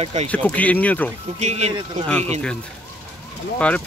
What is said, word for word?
Si kukiin yun, bro. Kukiin, kukiin. Pare,